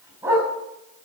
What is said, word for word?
(no speech)